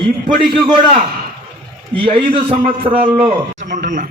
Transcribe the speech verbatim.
ఇప్పటికి కూడా ఈ ఐదు సంవత్సరాల్లో